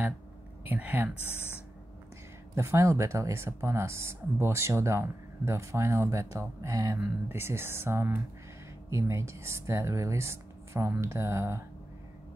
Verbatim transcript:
Enhance. The final battle is upon us. Boss Showdown, the final battle, and this is some images that released from the